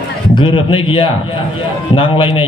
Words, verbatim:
गोरोबनाय गैया नांलायनाय